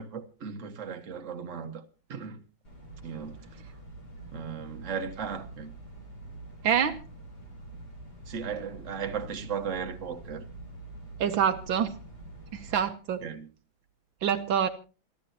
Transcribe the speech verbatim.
Puoi fare anche la, la domanda. Io, um, Harry... Ah, ok. Eh? Sì, hai, hai partecipato a Harry Potter. Esatto, esatto. Ok. L'attore.